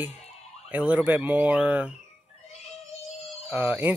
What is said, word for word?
a little bit more uh,